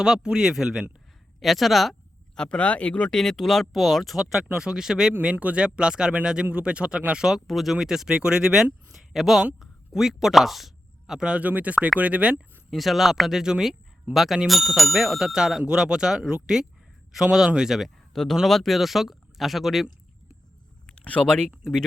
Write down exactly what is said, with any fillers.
অথবা পুড়িয়ে ফেলবেন। এছাড়া আপনারা এগুলো টেনে তোলার পর ছত্রাকনাশক হিসেবে মেনকোজেব প্লাস কার্বেন্ডাজিম গ্রুপের ছত্রাকনাশক পুরো জমিতে স্প্রে করে দিবেন এবং কুইক পটাশ আপনারা জমিতে স্প্রে করে দিবেন। ইনশাল্লাহ আপনাদের জমি বাকানি মুক্ত থাকবে, অর্থাৎ চারা গোড়া পচা রোগটি সমাধান হয়ে যাবে। তো ধন্যবাদ প্রিয় দর্শক, আশা করি সবারই ভিডিও